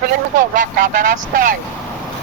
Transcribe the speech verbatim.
Ele não vai cá, tá nas praias.